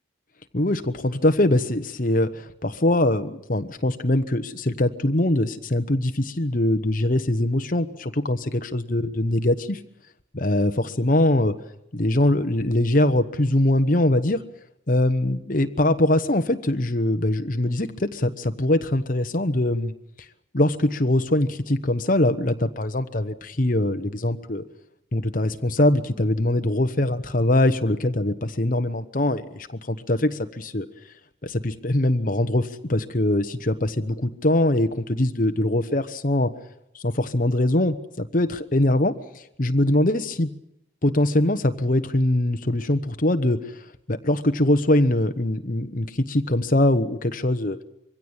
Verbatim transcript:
Oui, oui, je comprends tout à fait. Bah, c'est c'est, heu, parfois, heu, enfin, je pense que même que c c'est le cas de tout le monde, c'est c'est un peu difficile de de gérer ses émotions, surtout quand c'est quelque chose de de négatif. Bah, forcément, heu, les gens le les gèrent plus ou moins bien, on va dire. Hem et par rapport à ça, en fait, je, bah, je je me disais que peut-être ça ça pourrait être intéressant de, mmh, lorsque tu reçois une critique comme ça, là là, tu par exemple, tu avais pris, heu, l'exemple, donc de ta responsable qui t'avait demandé de refaire un travail sur lequel tu avais passé énormément de temps et je comprends tout à fait que ça puisse, heu, bah, ça puisse même rendre fou parce que si tu as passé beaucoup de temps et qu'on te dise de de le refaire sans sans forcément de raison, ça peut être énervant. Je me demandais si potentiellement ça pourrait être une solution pour toi de, bah, lorsque tu reçois une, une une une critique comme ça ou ou quelque chose,